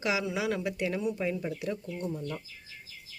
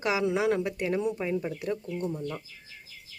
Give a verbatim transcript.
காரணம்னா நம்ம தினமும் பயன்படுத்துகிற குங்குமம் தான்.